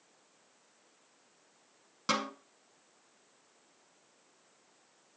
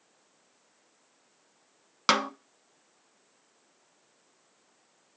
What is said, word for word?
(no speech)